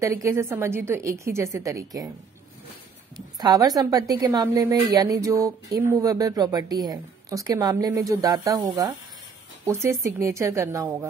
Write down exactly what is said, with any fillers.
तरीके से समझिए तो एक ही जैसे तरीके हैं। स्थावर संपत्ति के मामले में यानी जो इमूवेबल प्रॉपर्टी है उसके मामले में जो दाता होगा उसे सिग्नेचर करना होगा।